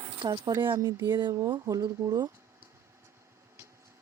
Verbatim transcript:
তারপরে আমি দিয়ে দেব হলুদ গুঁড়ো,